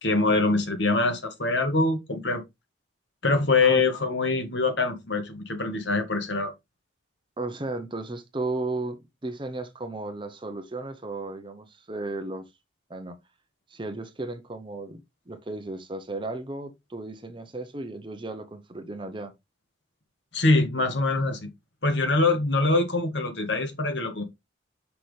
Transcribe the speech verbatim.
qué modelo me servía más. O sea, fue algo complejo, pero fue, fue muy, muy bacano. Me ha hecho mucho aprendizaje por ese lado. O sea, entonces tú diseñas como las soluciones o digamos eh, los, bueno, si ellos quieren como lo que dices, hacer algo, tú diseñas eso y ellos ya lo construyen allá. Sí, más o menos así. Pues yo no, lo- no le doy como que los detalles para que lo,